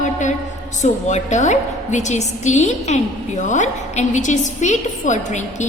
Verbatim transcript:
water. So water which is clean and pure and which is fit for drinking